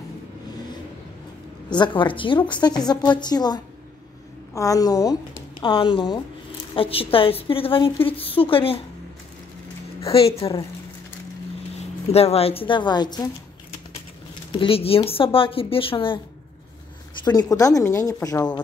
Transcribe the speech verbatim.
За квартиру, кстати, заплатила. А ну, а ну. Отчитаюсь перед вами, перед суками. Хейтеры. Давайте, давайте. Глядим, собаки бешеные, что никуда на меня не пожаловать.